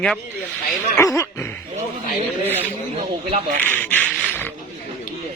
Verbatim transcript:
ครับใส่มากใส่เลยโอ้โหไปรับเหรอ